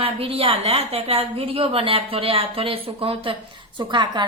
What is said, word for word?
बिरिया ले तो वीडियो बनाए थोड़े थोड़े सुखौ सुखा कर